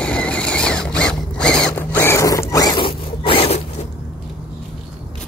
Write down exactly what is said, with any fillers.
(no speech)